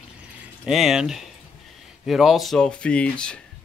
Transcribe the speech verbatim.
And it also feeds